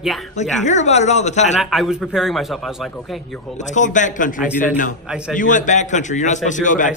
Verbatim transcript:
Yeah. Like yeah. you hear about it all the time. And I, I was preparing myself. I was like, okay, your whole life. It's called backcountry if you said, didn't know. I said, you went backcountry. You're not supposed to go back.